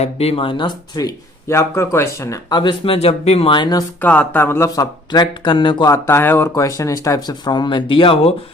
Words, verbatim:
F B minus three, ये आपका question है। अब इसमें जब भी माइनस का आता है, मतलब सब्ट्रैक्ट करने को आता है और क्वेश्चन इस टाइप से फॉर्म में दिया हो,